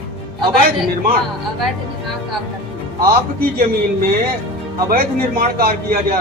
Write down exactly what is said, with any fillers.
अवैध निर्माण अवैध निर्माण आपकी जमीन में अवैध निर्माण कार्य किया जा